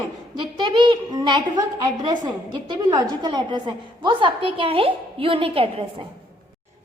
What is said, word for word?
जितने भी network address हैं, जितने भी लॉजिकल एड्रेस हैं, वो सबके क्या है, यूनिक एड्रेस हैं।